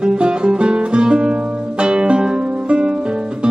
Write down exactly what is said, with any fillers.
(no speech)